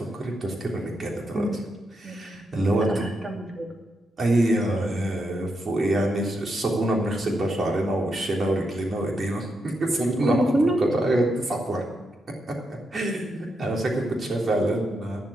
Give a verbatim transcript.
فكري بتفكير الرجالة دلوقتي، اللي هو انت صراحة مش كده. اي آه، فوق يعني الصابونة بنغسل بيها شعرنا ووشنا ورجلنا وايدينا صابونة محطوطة قطعية تسعة في واحد. انا فاكر كنت شايف اعلان